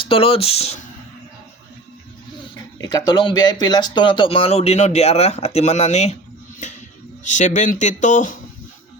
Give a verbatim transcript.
to Lods. Ikatulong V I P last to na to mga Lodi no di ara ati man na ni seventy-two